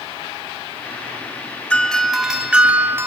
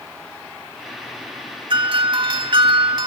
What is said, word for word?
(no speech)